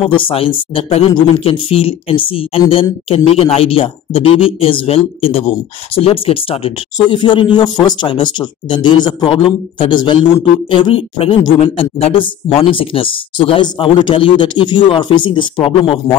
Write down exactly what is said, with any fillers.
of the signs that pregnant women can feel and see, and then can make an idea the baby is well in the womb. So let's get started. So if you are in your first trimester, then there is a problem that is well known to every pregnant woman, and that is morning sickness. So guys, I want to tell you that if you are facing this problem of morning